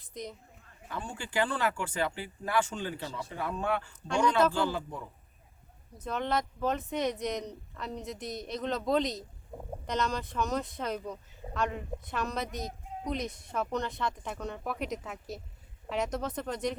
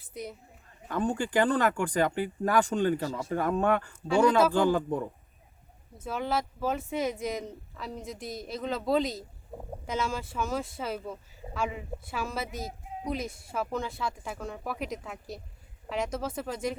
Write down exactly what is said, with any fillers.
আম্মুকে কেন না করছে আপনি না শুনলেন কেন? আপনার আম্মা বড় না জল্লাদ বড়? জল্লাদ বলছে যে আমি যদি এগুলো বলি তাহলে আমার সমস্যা হইব, আর সাংবাদিক পুলিশ সব ওনার সাথে থাকে, ওনার পকেটে থাকে, আর এত বছর পর